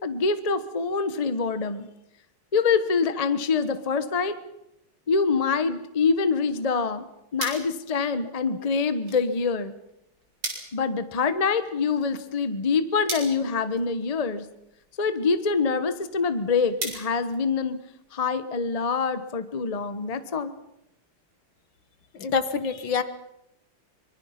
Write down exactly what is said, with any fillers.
a gift of phone free boredom. You will feel the anxious the first night. You might even reach the nightstand and grab the ear. But the third night, you will sleep deeper than you have in a years. So it gives your nervous system a break. It has been on high alert for too long. That's all. Definitely.